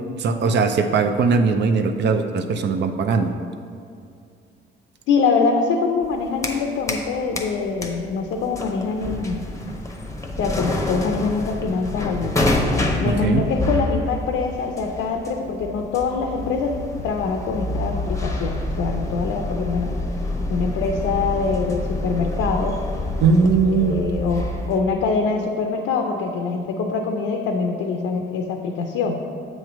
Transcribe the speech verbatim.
son- o sea, se paga con el mismo dinero que las otras personas van pagando. Sí, la verdad no sé cómo manejan ese comité de, de- no sé cómo manejan, o sea, cómo, cómo manejan esas finanzas allí. Me Ok. imagino que es con la misma empresa, o sea, cada empresa, porque no todas las empresas trabajan con esta aplicación, o sea, no todas las, por ejemplo, una empresa de, de supermercados Mm, eh, o, o una cadena de supermercados, porque aquí la gente compra comida y también utilizan esa aplicación.